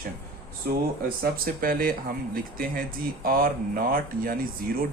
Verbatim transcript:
सो so, सबसे पहले हम लिखते हैं जी आर नॉट यानी जीरो